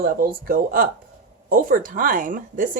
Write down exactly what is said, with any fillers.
levels go up. Over time, this